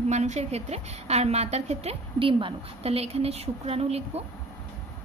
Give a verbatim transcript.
মানুষের ক্ষেত্রে, আর মাতার ক্ষেত্রে ডিম্বাণু। তাহলে এখানে শুক্রাণু লিখব।